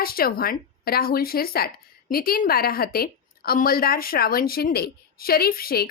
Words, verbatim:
Chavan, Rahul Shirsat, Nitin बाराहते, अंमलदार Shravan Shinde, Sharif Shaikh,